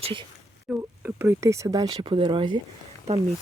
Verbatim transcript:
пройтися далі по дорозі. Там мій